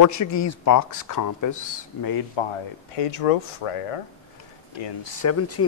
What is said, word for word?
Portuguese box compass made by Pedro Freire in seventeen